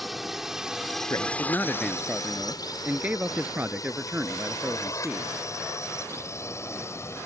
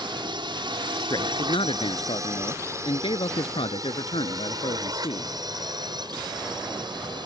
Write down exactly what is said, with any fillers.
Drake did not advance farther north, and gave up his project of returning by the frozen sea.